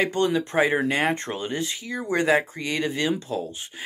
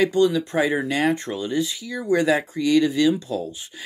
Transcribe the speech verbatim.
and the Preternatural. It is here where that creative impulse